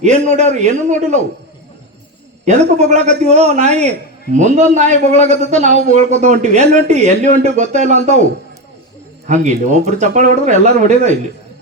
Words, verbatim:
ಏನ್ ನೋಡ್ಯಾರ? ಏನು ನೋಡಿಲ್ಲ ಅವು. ಎದಕ್ಕೆ ಬೊಗಳಕತ್ತೀವೋ? ನಾಯಿ ಮುಂದೊಂದು ನಾಯಿ ಬೊಗಳಕತ್ತ, ನಾವು ಬೊಗಳ್ಕೊತ ಹೊಂಟಿವಿ. ಎಲ್ಲಿ ಹೊಂಟಿ ಎಲ್ಲಿ ಹೊಂಟಿವಿ ಗೊತ್ತಾ ಇಲ್ಲ ಅಂತಾವು. ಹಂಗಿಲ್ಲಿ ಒಬ್ರು ಚಪ್ಪಾಳೆ ಹೊಡೆದ್ರೆ ಎಲ್ಲರೂ ಹೊಡೆದ ಇಲ್ಲಿ.